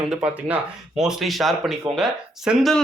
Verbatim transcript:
வந்து பார்த்தீங்கன்னா mostly share பண்ணிக்கோங்க. செந்தில்